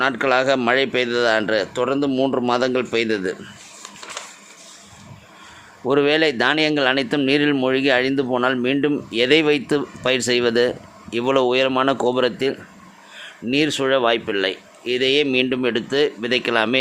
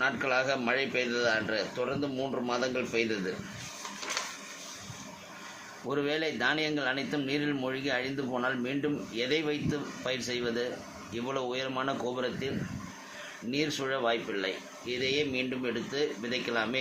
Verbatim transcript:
நாட்களாக மழை பெய்ததா என்று. தொடர்ந்து மூன்று மாதங்கள் பெய்தது. ஒருவேளை தானியங்கள் அனைத்தும் நீரில் மூழ்கி அழிந்து போனால் மீண்டும் எதை வைத்து பயிர் செய்வது? இவ்வளவு உயரமான கோபுரத்தில் நீர் சூழ வாய்ப்பில்லை. இதையே மீண்டும் எடுத்து விதைக்கலாமே